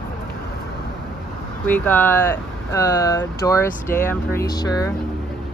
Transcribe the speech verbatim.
We got uh, Doris Day, I'm pretty sure.